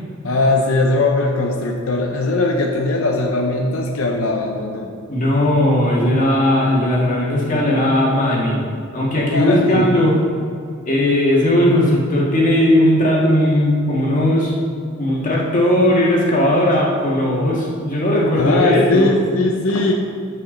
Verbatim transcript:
Así es, Bob el constructor. Ese era el que tenía las herramientas que hablaban, ¿o no? No, ese era, el de las herramientas que habla era Manny. Aunque aquí buscando, eh, ese el constructor tiene un, tra- un- como unos, como un tractor y una excavadora con ojos. Yo no recuerdo Ah, ver eso. sí, sí, sí.